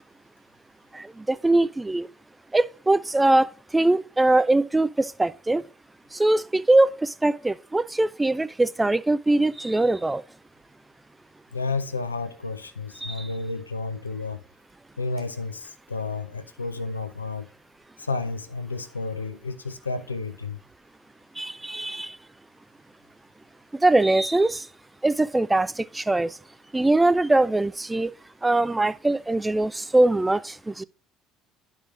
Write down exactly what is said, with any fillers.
Definitely. It puts a thing uh, into perspective. So, speaking of perspective, what's your favorite historical period to learn about? That's a hard question. I'm really drawn to the Renaissance, the explosion of art, science, and discovery. It's just captivating. The Renaissance is a fantastic choice. Leonardo da Vinci, uh, Michelangelo, so much.